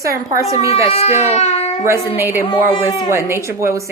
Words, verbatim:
certain parts of me that still resonated more with what Nature Boy was saying.